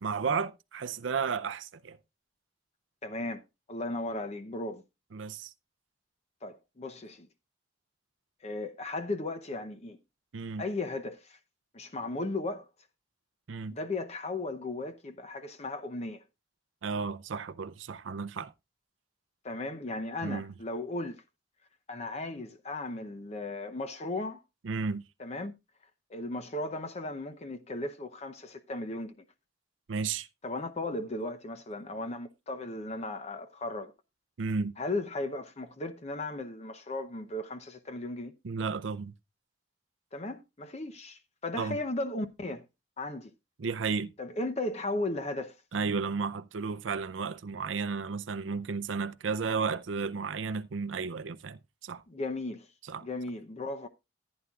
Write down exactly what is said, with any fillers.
مع بعض، حاسس ده احسن يعني. تمام، الله ينور عليك، برافو. بس. طيب بص يا سيدي، آه، حدد وقت يعني ايه. امم. اي هدف مش معمول له وقت امم. ده بيتحول جواك يبقى حاجة اسمها أمنية. اه صح، برضه صح، عندك حق. تمام، يعني انا امم. لو قلت انا عايز اعمل آه، مشروع، امم. تمام، المشروع ده مثلا ممكن يتكلف له خمسة ستة مليون جنيه. ماشي. طب انا طالب دلوقتي مثلا، او انا مقتبل ان انا اتخرج، امم. هل هيبقى في مقدرتي ان انا اعمل مشروع ب خمسة ستة مليون جنيه؟ لا طبعا. تمام، مفيش، فده طبعا. هيفضل أمنية عندي. دي حقيقة. طب امتى يتحول لهدف؟ ايوه، لما احط له فعلا وقت معين، انا مثلا ممكن سنة كذا، وقت معين اكون، ايوه ايوه فاهم، صح. جميل. صح صح. جميل، برافو.